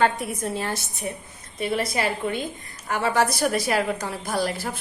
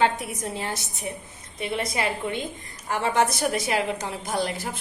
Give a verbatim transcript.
বাড়তি কিছু নিয়ে আসছে, তো এগুলো শেয়ার করি। আমার বাচ্চার সাথে শেয়ার করতে অনেক ভালো লাগে। সব